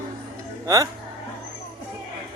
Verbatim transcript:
Hah?